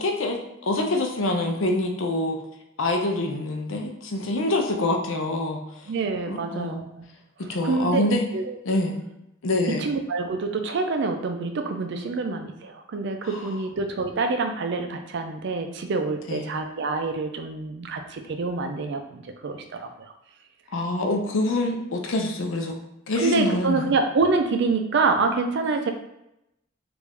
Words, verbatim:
어색해 어색해졌으면은 괜히 또 아이들도 있는데 진짜 힘들었을 것 같아요. 네 어 맞아요. 그쵸. 아 근데 근데 이제 네. 이 친구 네네. 말고도 또 최근에 어떤 분이 또 그분도 싱글맘이세요. 근데 그분이 또 저희 딸이랑 발레를 같이 하는데 집에 올 때 네. 자기 아이를 좀 같이 데려오면 안 되냐고 인제 그러시더라고요. 아 어 그분 어떻게 하셨어요? 그래서 해 근데 주신 그 거는 저는 그냥 오는 길이니까 "아 괜찮아요." 제